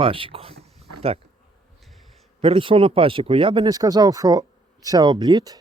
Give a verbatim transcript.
Пасіку. Так. Перейшло на пасіку. Я би не сказав, що це обліт.